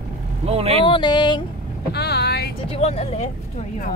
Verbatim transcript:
Morning. Morning. Hi. Did you want a lift? Or you